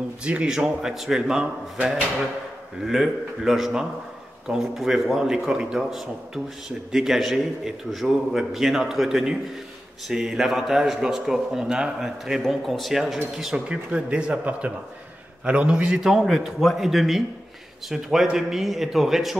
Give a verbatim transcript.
Nous dirigeons actuellement vers le logement. Comme vous pouvez voir, les corridors sont tous dégagés et toujours bien entretenus. C'est l'avantage lorsqu'on a un très bon concierge qui s'occupe des appartements. Alors, nous visitons le trois et demi. Ce trois et demi est au rez-de-chaussée.